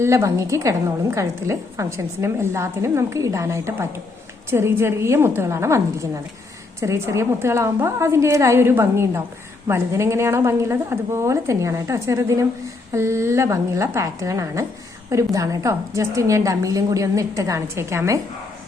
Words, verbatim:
നല്ല ഭംഗിക്ക് കിടന്നോളും. കഴുത്തിൽ ഫംഗ്ഷൻസിനും എല്ലാത്തിനും നമുക്ക് ഇടാനായിട്ട് പറ്റും. ചെറിയ ചെറിയ മുത്തുകളാണ് വന്നിരിക്കുന്നത്. ചെറിയ ചെറിയ മുത്തുകളാകുമ്പോൾ അതിൻ്റെതായ ഒരു ഭംഗി ഉണ്ടാവും. വലുതിന് എങ്ങനെയാണോ ഭംഗിയുള്ളത് അതുപോലെ തന്നെയാണ് കേട്ടോ ചെറുതിനും നല്ല ഭംഗിയുള്ള പാറ്റേൺ ആണ്. ഒരു ഇതാണ് കേട്ടോ. ജസ്റ്റ് ഞാൻ ഡമ്മിയിലും കൂടി ഒന്ന് ഇട്ട് കാണിച്ചേക്കാമേ.